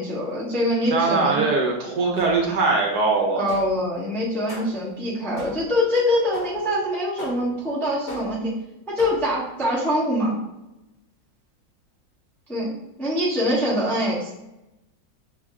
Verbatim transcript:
辙，这个你只加拿大能这个脱概率太高了。高了，也没辙，你只能避开了。这都这跟的那个 S A R S 没有什么偷盗系统问题，它就是砸砸窗户嘛。对，那你只能选择 N X。